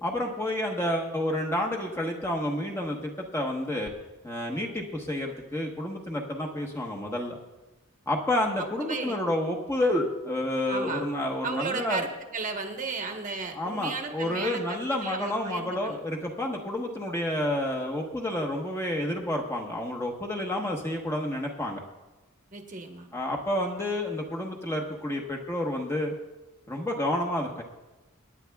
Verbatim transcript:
அப்புறம் போய் அந்த ஒரு ரெண்டு ஆண்டுகள் கழித்து அவங்க மீண்டும் அந்த திட்டத்தை வந்து நீட்டிப்பு செய்யறதுக்கு குடும்பத்தினர்கிட்ட தான் பேசுவாங்க முதல்ல. அப்ப அந்த குடும்பத்தினரோட ஒப்புதல் ஒரு நல்ல வந்து அந்த ஆமா ஒரு நல்ல மகனோ மகளோ இருக்கப்ப அந்த குடும்பத்தினுடைய ஒப்புதலை ரொம்பவே எதிர்பார்ப்பாங்க. அவங்களோட ஒப்புதல் இல்லாம அதை செய்யக்கூடாதுன்னு நினைப்பாங்க. அப்ப வந்து இந்த குடும்பத்துல இருக்கக்கூடிய பெற்றோர் வந்து ரொம்ப கவனமா இருப்பாங்க.